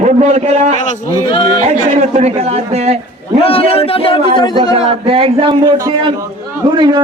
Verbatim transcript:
football খেলা খেলা আছে এক্সাম বোর্ড